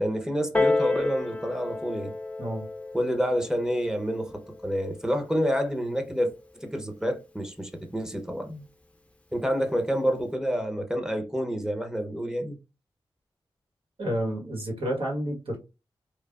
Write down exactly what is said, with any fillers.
لان في ناس بيوتها قريبه من القناه على طول يعني. اه. كل ده علشان ايه؟ يعملوا خط القناه يعني. فالواحد كل ما يعدي من هناك كده يفتكر ذكريات مش مش هتتنسي طبعا. انت عندك مكان برضو كده، مكان ايقوني زي ما احنا بنقول يعني؟ آم، الذكريات عندي بتر...